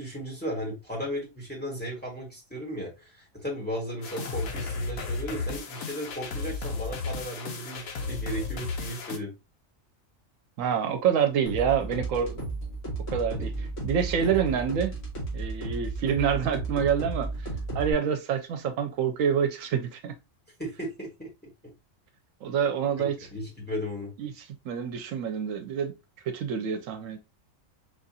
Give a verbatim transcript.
düşüncesi var. Hani para verip bir şeyden zevk almak istiyorum ya. E tabii bazıları mesela korku hissinden söylüyor. Sen bir şeyden korkacaksan bana para vermen gibi bir şey gerekiyor gibi hissediyorum. Ha, o kadar değil ya. Beni kork... O kadar değil. Bir de şeyler ünlendi. Ee, filmlerden aklıma geldi ama her yerde saçma sapan korku evi açıldı gibi. O da ona da hiç hiç gitmedim onu. Hiç gitmedim, düşünmedim de. Bir de kötüdür diye tahmin ettim.